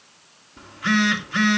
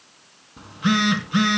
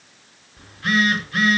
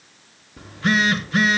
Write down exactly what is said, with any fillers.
(no speech)